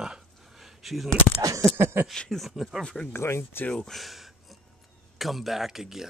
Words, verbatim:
she's she's never going to come back again.